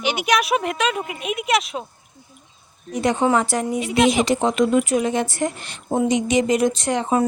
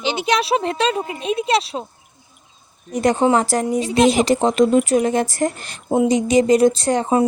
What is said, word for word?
এদিকে আসো, ভেতরে ঢোকেন, এইদিকে আসো। এই দেখো মাচার নিচ দিয়ে হেঁটে কত দূর চলে গেছে, কোন দিক দিয়ে বেরোচ্ছে এখন